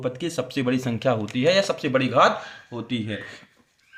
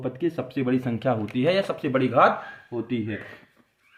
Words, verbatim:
पद की सबसे बड़ी संख्या होती है या सबसे बड़ी घात होती है।